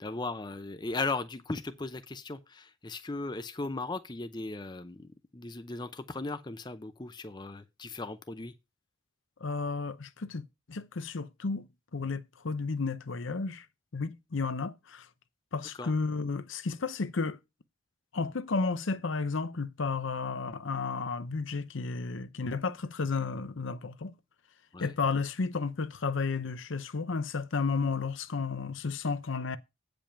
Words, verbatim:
d'avoir. Euh, et alors, du coup, je te pose la question, est-ce que, est-ce qu'au Maroc, il y a des, euh, des, des entrepreneurs comme ça, beaucoup, sur euh, différents produits? Euh, je peux te dire que surtout pour les produits de nettoyage, oui, il y en a. Parce D'accord. que ce qui se passe, c'est que on peut commencer par exemple par euh, un budget qui est, qui n'est pas très très im- important. Et Ouais. par la suite, on peut travailler de chez soi à un certain moment lorsqu'on se sent qu'on est